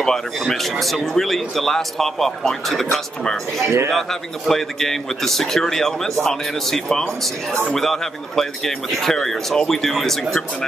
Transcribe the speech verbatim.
provider permission. So we're really the last hop-off point to the customer yeah. without having to play the game with the security element on N S C phones and without having to play the game with the carriers. All we do is encrypt and